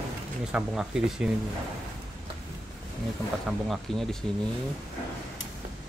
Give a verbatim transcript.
Ini sambung aki di sini nih. Ini tempat sambung akinya di sini.